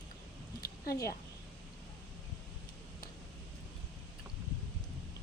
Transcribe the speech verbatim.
Hadi.